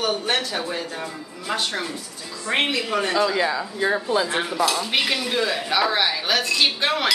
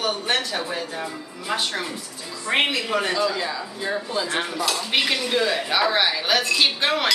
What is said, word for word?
Polenta with um, mushrooms. It's a creamy polenta. Oh yeah, your polenta's um, the bomb. Speaking good. All right, let's keep going.